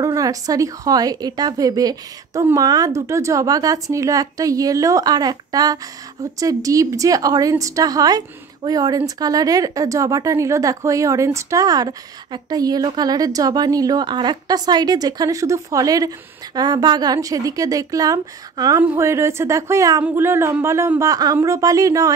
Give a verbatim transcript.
বড় নার্সারি হয় এটা ভেবে। তো মা দুটো জবা গাছ নিল, একটা ইয়েলো আর একটা হচ্ছে ডিপ যে অরেঞ্জটা হয় ওই অরেঞ্জ কালারের জবাটা নিল। দেখো এই অরেঞ্জটা আর একটা ইয়েলো কালারের জবা নিল। আর একটা সাইডে যেখানে শুধু ফলের বাগান সেদিকে দেখলাম আম হয়ে রয়েছে। দেখো এই আমগুলো লম্বা লম্বা, আম্রপালি নয়।